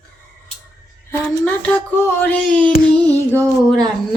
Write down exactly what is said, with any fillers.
রান্নাটা করে নি গো রান্না